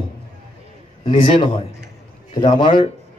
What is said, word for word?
নিজে নহয়, কিন্তু আমাৰ